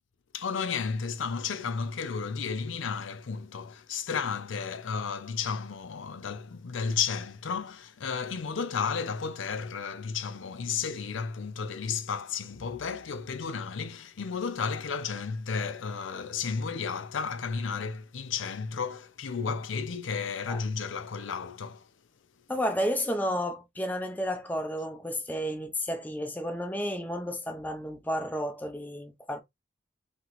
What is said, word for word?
Oh no, niente, stanno cercando anche loro di eliminare appunto strade, eh, diciamo, dal, dal centro, eh, in modo tale da poter, eh, diciamo, inserire appunto degli spazi un po' aperti o pedonali, in modo tale che la gente, eh, sia invogliata a camminare in centro più a piedi che raggiungerla con l'auto. Ma guarda, io sono pienamente d'accordo con queste iniziative. Secondo me il mondo sta andando un po' a rotoli in qua-